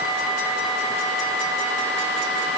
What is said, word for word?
(no speech)